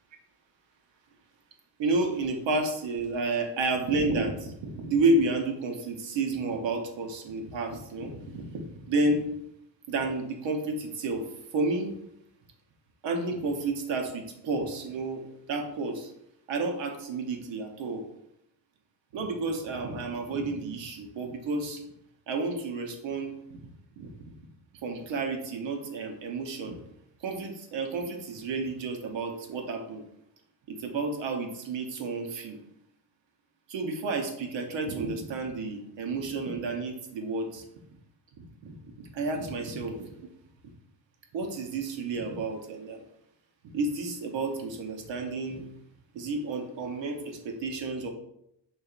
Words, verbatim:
You know, in the past years, I, I have learned that the way we handle conflict says more about us in the past, you know, than, than the conflict itself. For me, handling conflict starts with pause, you know, that pause. I don't act immediately at all. Not because um, I am avoiding the issue, but because I want to respond from clarity, not um, emotion. Conflict, uh, conflict is really just about what happened. It's about how it's made someone feel. So before I speak, I try to understand the emotion underneath the words. I ask myself, what is this really about? And uh, is this about misunderstanding? Is it on unmet expectations of